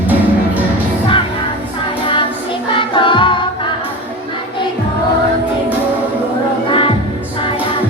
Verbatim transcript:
Sayang-sayang si Patok, aking matigod, tinutulukan. Sayang